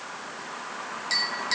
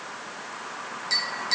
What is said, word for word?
(no speech)